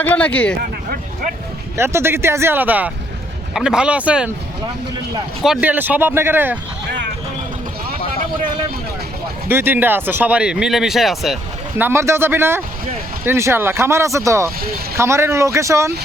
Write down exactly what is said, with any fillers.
লাগলো নাকি? এর তো দেখি তেজি আলাদা। আপনি ভালো আছেন? আলহামদুলিল্লাহ। কট দিলে সব আপনাকে রে? দুই তিনটা আছে, সবারই মিলেমিশে আছে। নাম্বার দেওয়া যাবে না ইনশাল্লাহ? খামার আছে তো? খামারের লোকেশন